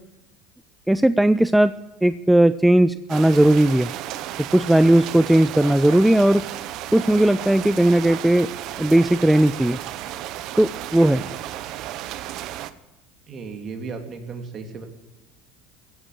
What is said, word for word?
कैसे टाइम के साथ एक चेंज आना ज़रूरी भी है। तो कुछ वैल्यूज़ को चेंज करना ज़रूरी है और कुछ मुझे लगता है कि कहीं न कहीं पे बेसिक रहनी चाहिए। तो वो है। नहीं, ये भी आपने एकदम सही से